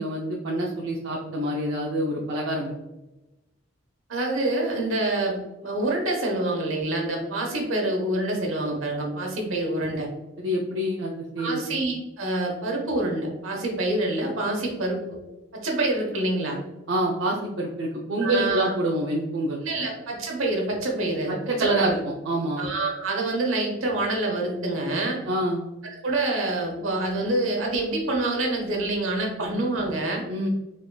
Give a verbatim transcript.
வந்து பண்ண சொல்லி சாப்பிட்ட மாரி ஏதாவது ஒரு பலகாரம் இருக்கு. அதாவது இந்த உருண்டை சொல்லுவாங்க இல்லைங்களா? அந்த பாசிப்பயிறு உருண்டை செய்வாங்க பாருங்க. பாசிப்பயிறு உருண்டை. இது எப்படி அது செய்றது? பாசி அ பருப்பு உருண்டை. பாசி பயிறு இல்ல, பாசி பருப்பு. பச்சை பயிறு இருக்கு இல்லைங்களா? ஆ பாசி பருப்பு இருக்கு. ஆ. பொங்கலுக்குலாம் போடுவோம் வெண்பொங்கல். இல்ல, இல்ல. பச்சை பயிறு, பச்சை பயிறு. பச்சை பச்சை கலரா கலர். இருக்கும். ஆமா. ஆ அத வந்து லைட்டா வாணல்ல வறுத்துங்க. ஆ. அது கூட ப அது வந்து அது எப்படி பண்ணுவாங்கன்னு எனக்கு தெரியலைங்க. ஆனா பண்ணுவாங்க. ம்.